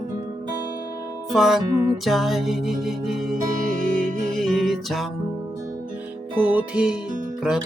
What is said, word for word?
ฝังใจจำผู้ที่กระ